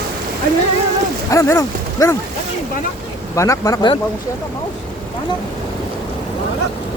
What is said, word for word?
Ay, meron, meron. Ano, meron, meron. Banak. Banak, banak ba yun? Banak. Banak.